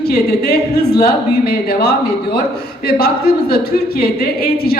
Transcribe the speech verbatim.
Türkiye'de de hızla büyümeye devam ediyor ve baktığımızda Türkiye'de e-ticaret